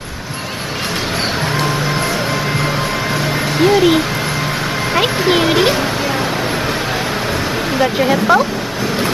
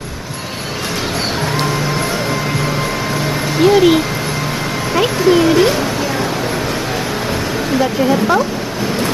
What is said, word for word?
Beauty. Hi, Beauty. You got your hippo?